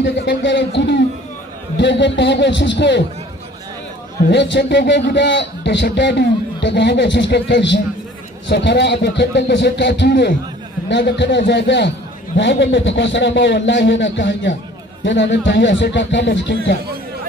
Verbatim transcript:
Bangaren kudu dogon bahagon Cisco wancan dogon guda da shaddadu daga hagon Cisco kanshi sakara abokan danga sai ka ture naga kana zaga bahagon mai takwasara ma wallahi yana ka hanya yana nan tahiya sai ka kama jikinka